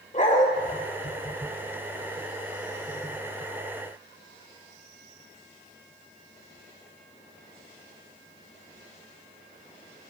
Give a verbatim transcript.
(no speech)